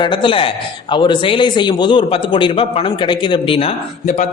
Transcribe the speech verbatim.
இடத்துல ஒரு செயலை செய்யும் போது ஒரு பத்து கோடி ரூபாய் பணம் கிடைக்குது அப்படின்னா இந்த பத்து